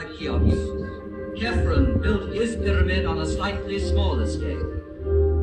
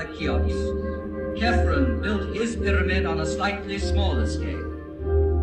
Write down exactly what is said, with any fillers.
Cheops. Khephren built his pyramid on a slightly smaller scale.